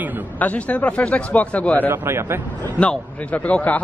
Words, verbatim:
A gente tá indo pra festa do Xbox agora. Dá pra ir a pé? Não, a gente vai pegar o carro.